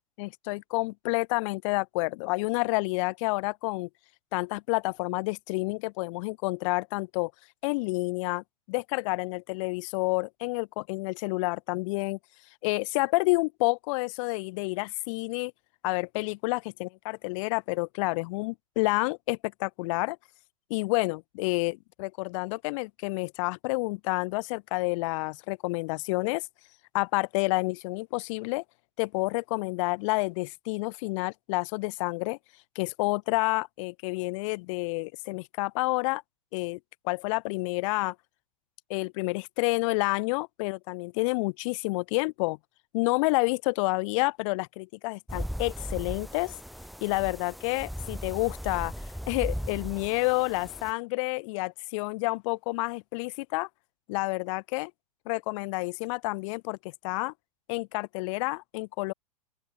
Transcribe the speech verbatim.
Estoy completamente de acuerdo. Hay una realidad que ahora con tantas plataformas de streaming que podemos encontrar tanto en línea, descargar en el televisor, en el, co- en el celular también, eh, se ha perdido un poco eso de ir, de ir a cine a ver películas que estén en cartelera, pero claro, es un plan espectacular. Y bueno, eh, recordando que me, que me estabas preguntando acerca de las recomendaciones, aparte de la de Misión Imposible, te puedo recomendar la de Destino Final, Lazos de Sangre, que es otra eh, que viene de, se me escapa ahora eh, cuál fue la primera, el primer estreno del año, pero también tiene muchísimo tiempo. No me la he visto todavía, pero las críticas están excelentes y la verdad que si te gusta eh, el miedo, la sangre y acción ya un poco más explícita, la verdad que recomendadísima también porque está en cartelera en Colombia.